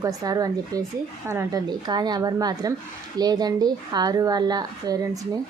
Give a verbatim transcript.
వస్తారు అని చెప్పేసి అని అంటుంది. కానీ అమర్ మాత్రం లేదండి ఆరు వాళ్ళ పేరెంట్స్ని